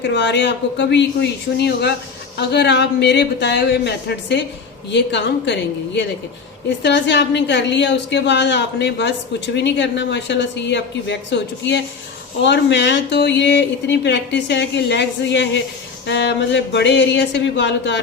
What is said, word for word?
करवा रहे हैं, आपको कभी कोई इशू नहीं होगा अगर आप मेरे बताए हुए मेथड से ये काम करेंगे। ये देखें, इस तरह से आपने कर लिया। उसके बाद आपने बस कुछ भी नहीं करना। माशाल्लाह से ये आपकी वैक्स हो चुकी है। और मैं तो ये इतनी प्रैक्टिस है कि लेग्स या है, आ, मतलब बड़े एरिया से भी बाल उतार